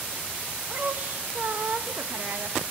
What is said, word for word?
Ay, God, look at her.